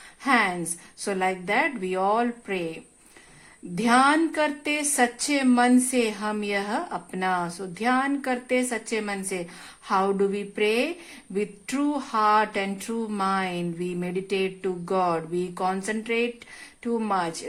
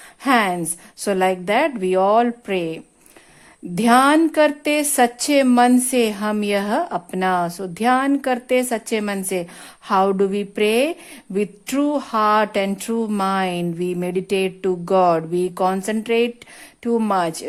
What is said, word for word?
hands. So like that we all pray. ध्यान करते सच्चे मन से हम यह अपना. So ध्यान करते सच्चे मन से. How do we pray? With true heart and true mind. We meditate to God. We concentrate too much.